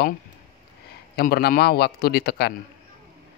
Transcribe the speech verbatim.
yang bernama waktu ditekan.